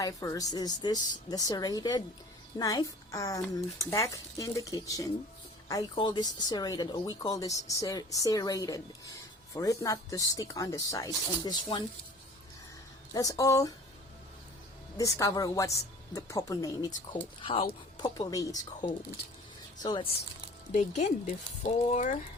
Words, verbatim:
First is this the serrated knife um, back in the kitchen. I call this serrated, or we call this ser serrated, for it not to stick on the sides. And this one, let's all discover what's the proper name. It's called, how properly it's called. So let's begin before